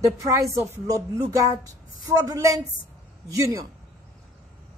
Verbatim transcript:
the price of Lord Lugard fraudulent union.